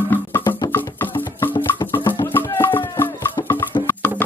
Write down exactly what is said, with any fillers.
(no speech)